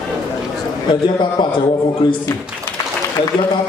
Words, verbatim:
ẹ jẹ́ ká pàtẹ́wọ́ fún Kristi ẹ jẹ́ ká